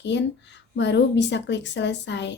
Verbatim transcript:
yakin, baru bisa klik selesai.